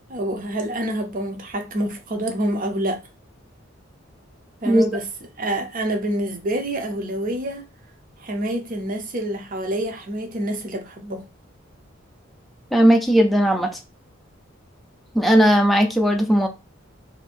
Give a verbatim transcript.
او هل انا هبقى متحكمة في قدرهم او لا. فاهمة؟ بالظبط. بس آه، انا بالنسبة لي اولوية حماية الناس اللي حواليا، حماية الناس اللي بحبهم. فهماكي جدا عامة، انا معاكي برضه في الموضوع.